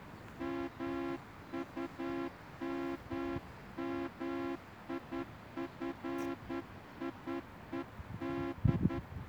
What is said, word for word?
(no speech)